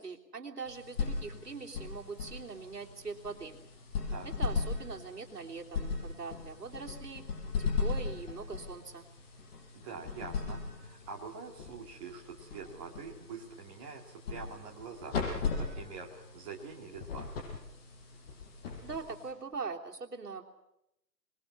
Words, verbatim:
Они даже без других примесей могут сильно менять цвет воды. Так. Это особенно заметно летом, когда для водорослей тепло и много солнца. Да, ясно. А бывают случаи, что цвет воды быстро меняется прямо на глазах, например, за день или два? Да, такое бывает, особенно